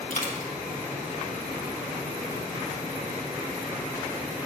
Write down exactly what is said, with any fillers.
(no speech)